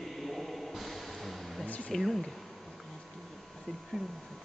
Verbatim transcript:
La suite est longue. C'est le plus long en fait.